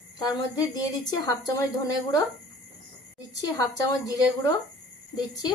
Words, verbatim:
তার মধ্যে দিয়ে দিচ্ছি হাফ চামচ ধনে গুঁড়ো, দিচ্ছি হাফ চামচ জিরে গুঁড়ো, দিচ্ছি